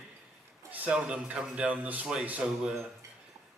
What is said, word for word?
seldom come down this way, so uh,